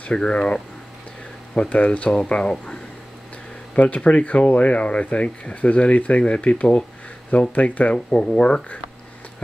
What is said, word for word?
figure out what that is all about. But it's a pretty cool layout, I think. If there's anything that people don't think that will work,